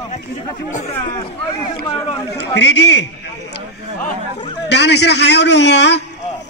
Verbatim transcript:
Ready? Dan nasi hayau dong,